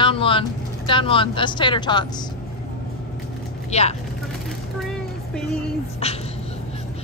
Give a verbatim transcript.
Down one. Down one. That's tater tots. Yeah. Crispy.